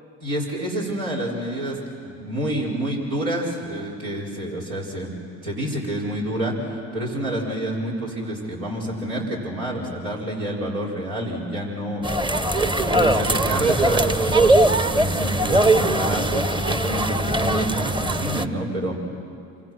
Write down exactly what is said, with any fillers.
Y es que esa es una de las medidas muy, muy duras, eh, que se, o sea, se, se dice que es muy dura, pero es una de las medidas muy posibles que vamos a tener que tomar, o sea, darle ya el valor real y ya no... ¿no? Pero